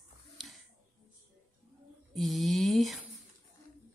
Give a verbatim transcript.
E